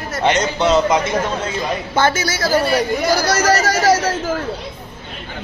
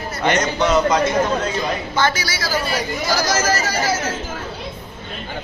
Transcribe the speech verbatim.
अरे पार्टी खत्म हो जाएगी भाई, पार्टी नहीं खत्म हो जाएगी।